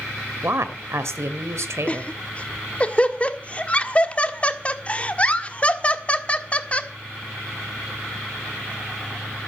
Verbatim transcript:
Why? Asked the amused trader.